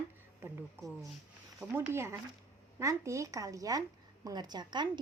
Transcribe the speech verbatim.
pendukung. Kemudian nanti kalian mengerjakan di